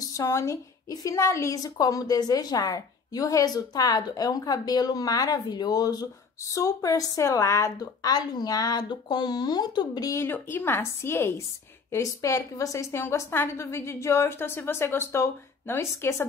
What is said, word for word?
Posicione e finalize como desejar. E o resultado é um cabelo maravilhoso, super selado, alinhado, com muito brilho e maciez. Eu espero que vocês tenham gostado do vídeo de hoje. Então, se você gostou, não esqueça